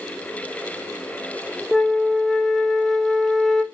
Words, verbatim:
(no speech)